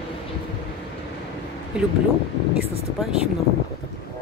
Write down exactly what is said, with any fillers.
Люблю и с наступающим Новым годом!